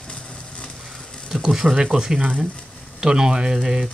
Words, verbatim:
de cursos de cocina, ¿eh? Esto no es de